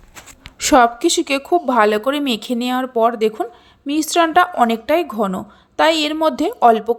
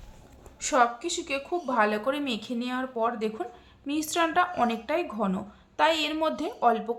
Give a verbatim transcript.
সব কিছুকে খুব ভালো করে মেখে নেওয়ার পর দেখুন মিশ্রণটা অনেকটাই ঘন, তাই এর মধ্যে অল্প